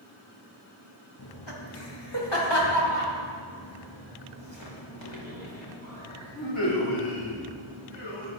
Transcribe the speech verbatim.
(no speech)